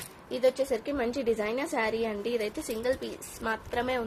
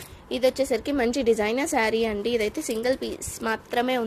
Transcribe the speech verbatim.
ఇది వచ్చేసరికి మంచి డిజైనర్ శారీ అండి. ఇదైతే సింగిల్ పీస్ మాత్రమే